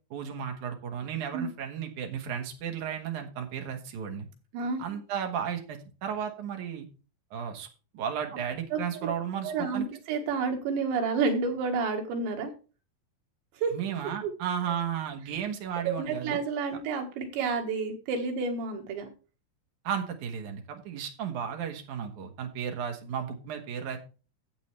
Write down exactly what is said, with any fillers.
రోజు మాట్లాడుకోవడం. నేను ఎవరైనా హ్మ్. ఫ్రెండ్ నీ పేరు నీ ఫ్రెండ్స్ పేర్లు రాయన్నా దాంట్లో తన పేరు రాసేసేవాడిని. ఆ! అంత బా ఇష్టొచ్చింది. తర్వాత మరి ఆహ్, స్ వాళ్ళ డ్యాడీకి ట్రాన్స్‌ఫర్ అవ్వడం మరి మొత్తానికి రాముడు, సీత ఆడుకునేవారా? లడ్డూ కూడా ఆడుకున్నారా? మేమా? ఆహాహా! గేమ్స్ ఏమి ఆడేవాడిని రెండో కాదు. క్లాస్‌లో క అంటే అప్పటికి అది తెలీదేమో అంతగా. అంత తెలీదండి. కాకపోతే ఇష్టం బాగా ఇష్టం నాకు. తన పేరు రాసి మా బుక్ మీద పేరు రా